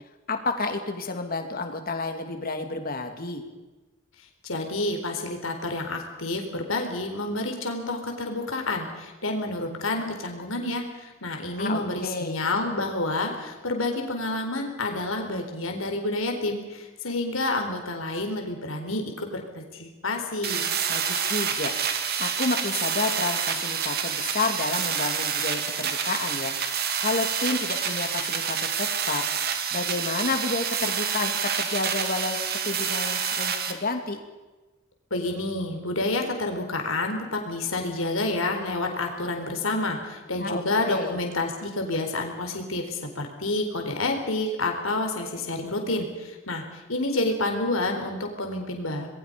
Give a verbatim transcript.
Apakah itu bisa membantu anggota lain lebih berani berbagi? Jadi, fasilitator yang aktif berbagi memberi contoh keterbukaan dan menurunkan kecanggungan ya. Nah, ini Ah, memberi oke. sinyal bahwa berbagi pengalaman adalah bagian dari budaya tim, sehingga anggota lain lebih berani ikut berpartisipasi. Bagus juga. Aku makin sadar peran fasilitator besar dalam membangun budaya keterbukaan ya. Kalau tim tidak punya fasilitator tetap, bagaimana budaya keterbukaan tetap terjaga walau kepemimpinan terus berganti? Begini, budaya keterbukaan tetap bisa dijaga ya lewat aturan bersama dan Ah, juga oke. dokumentasi kebiasaan positif seperti kode etik atau sesi sharing rutin. Nah, ini jadi panduan untuk pemimpin baru.